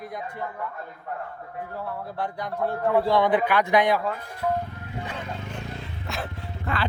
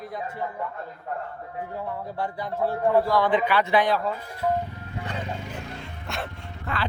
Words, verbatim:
যাচ্ছি আমরা। বিক্রম আমাকে বাড়িতে আনছিল, যেহেতু আমাদের কাজ নাই এখন, কাজ